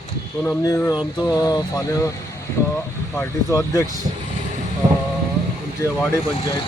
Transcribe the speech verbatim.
पूण आमी आमचो फाल्यां पार्टीचो अध्यक्ष आमचे वाडे पंचायत